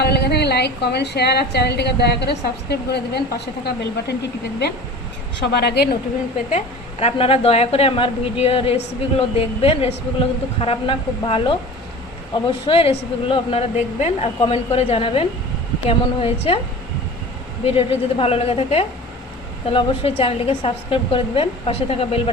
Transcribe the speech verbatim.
ভালো লেগে থাকে লাইক কমেন্ট শেয়ার আর চ্যানেলটিকে দয়া করে সাবস্ক্রাইব করে দেবেন, পাশে থাকা বেল বাটনটি টিপে দেবেন সবার আগে নোটিফিকেশন পেতে। আর আপনারা দয়া করে আমার ভিডিও রেসিপিগুলো দেখবেন, রেসিপিগুলো কিন্তু খারাপ না, খুব ভালো। অবশ্যই রেসিপিগুলো আপনারা দেখবেন আর কমেন্ট করে জানাবেন কেমন হয়েছে। ভিডিওটি যদি ভালো লেগে থাকে তাহলে অবশ্যই চ্যানেলটিকে সাবস্ক্রাইব করে দেবেন, পাশে থাকা বেল